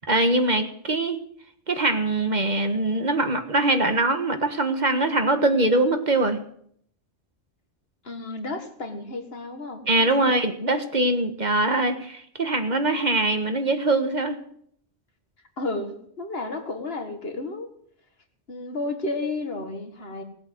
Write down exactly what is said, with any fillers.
À, nhưng mà cái cái thằng mà nó mập mập nó hay đội nón mà tóc xoăn xoăn, cái thằng đó tên gì tôi mất tiêu rồi. Ờ, Dustin hay sao đúng không? À đúng rồi, Dustin. Trời ơi, cái thằng đó nó hài mà nó dễ thương sao. Ừ, lúc nào nó cũng là kiểu ừ, vô tri rồi hài